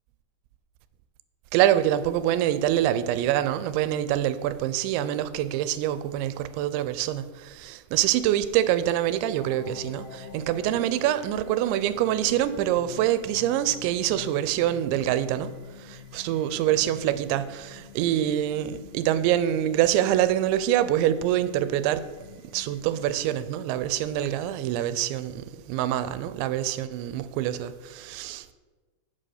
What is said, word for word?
Claro, porque tampoco pueden editarle la vitalidad, ¿no? No pueden editarle el cuerpo en sí, a menos que, qué sé yo, ocupen el cuerpo de otra persona. No sé si tuviste Capitán América, yo creo que sí, ¿no? En Capitán América no recuerdo muy bien cómo lo hicieron, pero fue Chris Evans que hizo su versión delgadita, ¿no? Su, su versión flaquita. Y, y también gracias a la tecnología, pues él pudo interpretar sus dos versiones, ¿no? La versión delgada y la versión mamada, ¿no? La versión musculosa.